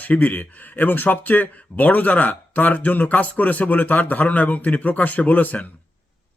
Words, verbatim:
শিবিরে এবং সবচেয়ে বড় যারা তার জন্য কাজ করেছে বলে তার ধারণা এবং তিনি প্রকাশ্যে বলেছেন।